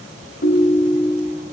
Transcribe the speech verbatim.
(no speech)